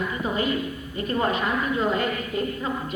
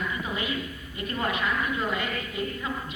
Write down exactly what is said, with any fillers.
तो वही, लेकिन वो अशांति जो है